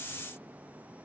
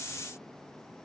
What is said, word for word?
(no speech)